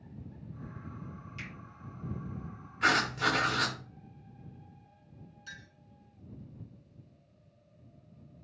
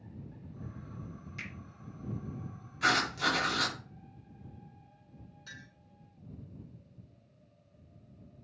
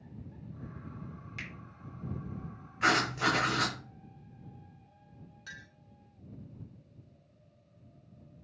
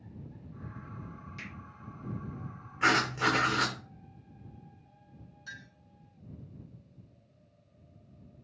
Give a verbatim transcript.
(no speech)